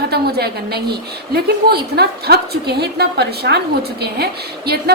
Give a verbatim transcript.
खत्म हो जाएगा, नहीं। लेकिन वो इतना थक चुके हैं, इतना परेशान हो चुके हैं, ये इतना